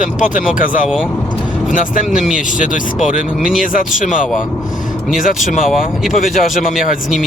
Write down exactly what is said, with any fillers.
Potem okazało, w następnym mieście, dość sporym, mnie zatrzymała. Mnie zatrzymała i powiedziała, że mam jechać z nimi